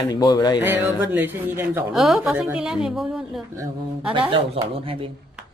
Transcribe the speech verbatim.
mình bôi vào đây. Hay là... Vân lấy xanh đen giỏ luôn. Ừ, có xanh đen này bôi luôn được. Ở đây. Đầu giỏ luôn hai bên.